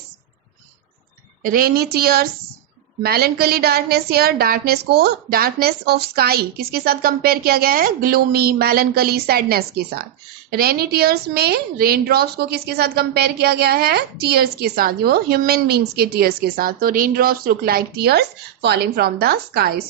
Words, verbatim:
Rainy tears, मेलनकली darkness here, darkness को darkness of sky किसके साथ कंपेयर किया गया है, ग्लूमी मेलनकली सैडनेस के साथ। रेनी टीयर्स में रेन ड्रॉप्स को किसके साथ कंपेयर किया गया है, टीयर्स के साथ, वो ह्यूमन बींग्स के टीयर्स के साथ। तो rain drops look like tears falling from the sky.